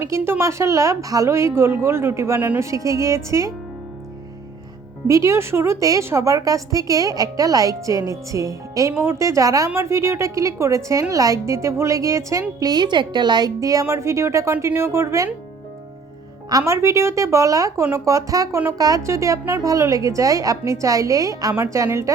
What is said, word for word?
আমি কিন্তু মাশাআল্লাহ ভালোই গোল গোল রুটি বানানো শিখে গিয়েছি। ভিডিও শুরুতে সবার কাছ থেকে একটা লাইক চেয়ে নিচ্ছি। এই মুহূর্তে যারা আমার ভিডিওটা ক্লিক করেছেন লাইক দিতে ভুলে গিয়েছেন, প্লিজ একটা লাইক দিয়ে আমার ভিডিওটা কন্টিনিউ করবেন। আমার ভিডিওতে বলা কোনো কথা কোনো কাজ যদি আপনার ভালো লেগে যায় আপনি চাইলেই আমার চ্যানেলটা